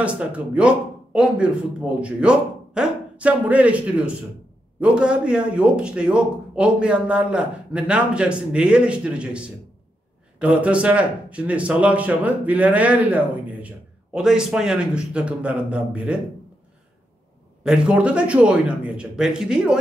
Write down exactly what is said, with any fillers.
takım yok. on bir futbolcu yok. He? Sen bunu eleştiriyorsun. Yok abi ya. Yok işte yok. Olmayanlarla ne, ne yapacaksın? Neyi eleştireceksin? Galatasaray şimdi salı akşamı Villarreal ile oynayacak. O da İspanya'nın güçlü takımlarından biri. Belki orada da çoğu oynamayacak. Belki değil